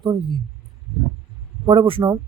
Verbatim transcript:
উত্তর জি। পরের প্রশ্ন,